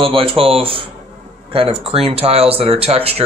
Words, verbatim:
twelve by twelve kind of cream tiles that are textured.